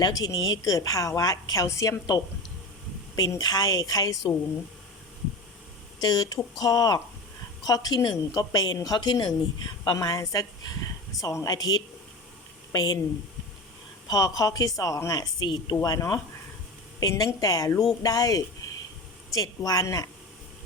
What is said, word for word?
แล้วทีนี้เกิดภาวะแคลเซียมตกเป็นไข้ไข้สูงเจอทุกข้อข้อที่หนึ่งก็เป็นข้อที่หนึ่งประมาณสักสองอาทิตย์เป็นพอข้อที่สองอ่ะสี่ตัวเนาะเป็นตั้งแต่ลูกได้เจ็ดวันอ่ะ